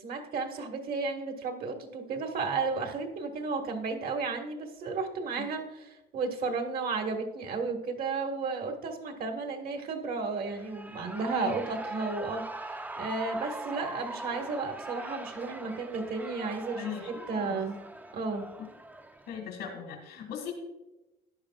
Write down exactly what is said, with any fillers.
سمعت كلام صاحبتي هي يعني بتربي قطط وكده، فاخدتني مكان هو كان بعيد قوي عني، بس رحت معاها واتفرجنا وعجبتني قوي وكده، وقلت اسمع كلامها لان هي خبرة يعني وعندها قططها واه آه، بس لا مش عايزة بقى بصراحة، مش هروح المكان ده تاني، عايزة اشوف حتة. اه. فيها تشاؤم يعني. بصي،